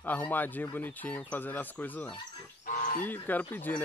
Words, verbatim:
arrumadinho, bonitinho, fazendo as coisas não. E quero pedir, né?